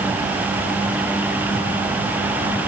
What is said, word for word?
(no speech)